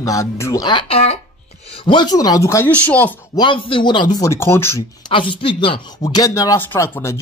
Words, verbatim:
na do? Ah ah. What you na do? Can you show us one thing we na do for the country? As we speak now, we get Naira strike for Nigeria.